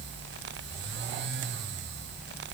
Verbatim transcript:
(no speech)